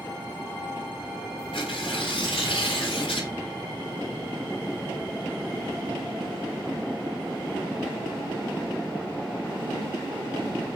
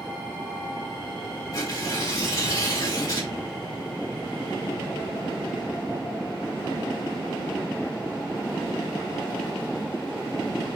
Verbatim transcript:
(no speech)